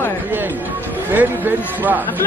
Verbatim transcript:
Very, very strong.